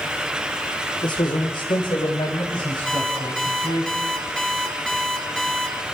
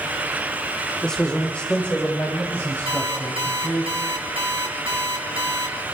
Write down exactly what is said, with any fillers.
This was an extensive and magnificent structure,